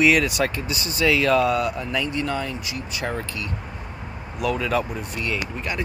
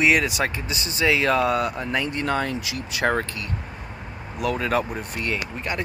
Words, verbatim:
Weird. It's like this is a uh, a ninety-nine Jeep Cherokee loaded up with a V eight. We got